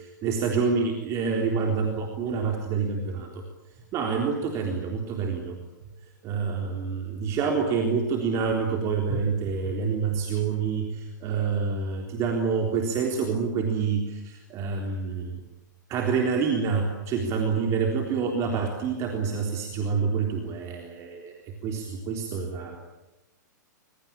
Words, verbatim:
le stagioni eh, riguardano una partita di campionato. No, è molto carino, molto carino. Ehm, diciamo che è molto dinamico, poi ovviamente le animazioni eh, ti danno quel senso comunque di ehm, adrenalina, cioè ti fanno vivere proprio la partita come se la stessi giocando pure tu. E, e questo, su questo è una,